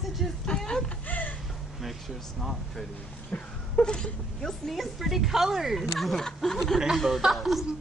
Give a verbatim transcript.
Messages, Cam. Make sure it's not pretty. You'll sneeze pretty colors. Rainbow dust.